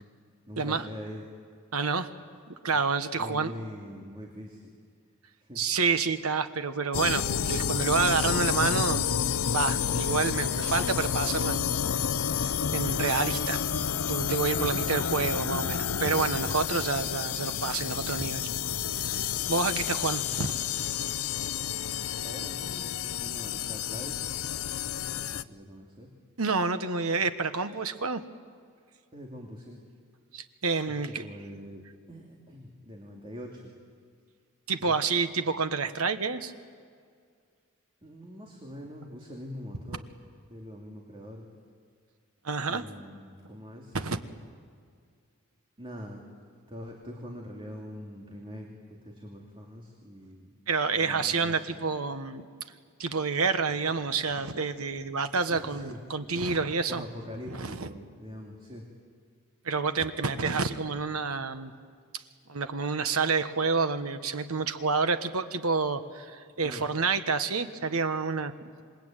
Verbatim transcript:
La Nunca más... me... Ah, ¿no? Claro, eso estoy Es jugando. muy, muy difícil. Sí, sí, está, pero, pero bueno, cuando lo va agarrando en la mano, va, igual me, me falta para pasarlo en, en realista. Debo ir por la mitad del juego, más o menos. Pero bueno, los otros ya, ya, ya los pasé en los otros niveles. ¿Vos a qué estás jugando? Ahora estoy jugando al Half-Life, si lo conoces. No, no tengo idea. ¿Es para compu ese juego? Es de compu, sí. Eh, Es como ¿qué- de, de noventa y ocho. ¿Tipo así, tipo Counter-Strike es? Más o menos usa el mismo motor, es lo mismo creador. Ajá. Mm, ¿Cómo es? Nada, estoy, estoy jugando en realidad un remake que está hecho por fans y Pero es así nada, onda tipo, tipo de guerra, digamos, o sea, de, de- de batalla con, con tiros y eso. post-apocalíptico, digamos, sí. Pero vos te, te metes así como en una, onda como en una sala de juego donde se meten muchos jugadores, tipo, tipo eh, Claro. Fortnite, así, sería una,